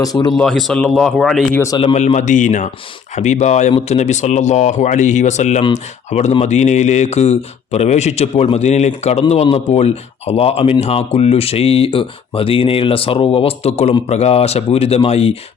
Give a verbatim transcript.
റസൂലുള്ളാഹി സ്വല്ലല്ലാഹു അലൈഹി വസല്ലം അൽ മദീന, ഹബീബായ മുത്തുനബി സ്വല്ലല്ലാഹു അലൈഹി വസല്ലം അവിടുന്ന് മദീനയിലേക്ക് പ്രവേശിച്ചപ്പോൾ, മദീനയിലേക്ക് കടന്നു വന്നപ്പോൾ, അളാഅ മിൻഹാ കുല്ലു ഷൈഅ്, മദീനയിലുള്ള സർവ്വ വസ്തുക്കളും പ്രകാശപൂരിതമായി